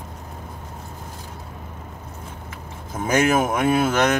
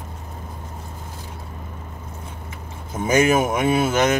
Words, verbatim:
Tomato, onion, lettuce.